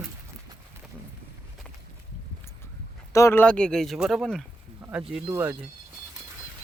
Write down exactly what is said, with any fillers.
તડ લાગી ગઈ છે બરાબર ને, હજી ડુવા છે.